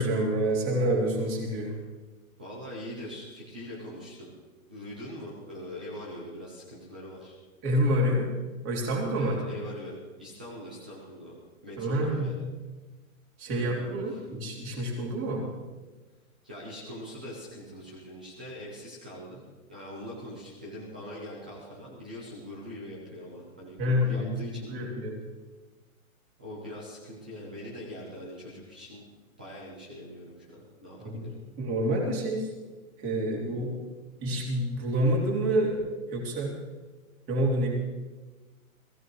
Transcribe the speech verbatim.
Hocam ya sen ne yapıyorsun? Nasıl gidiyor? Vallahi iyidir. Fikriyle konuştum. Duydun mu? Ee, ev arıyordu. Biraz sıkıntıları var. Ev mi arıyor? O İstanbul'da Evet, mı? ev arıyor. İstanbul, İstanbul'da. Metro Ha, bölgede. şey yaptı mı? İş, işmiş buldu mu? Ya iş konusu da sıkıntılı çocuğun işte. Evsiz kaldı. Yani onunla konuştuk dedim. Bana gel kal falan. Biliyorsun gururuyla yapıyor ama. Hani gurur Evet, yaptığı evet. için Biliyorum, biliyorum. o biraz sıkıntı yani. Beni de gerdi hani çocuk için. Bayağı endişeleniyorum şu an. Ne yapabilirim? Normalde şey e, bu iş bulamadı mı yoksa ne oldu ne?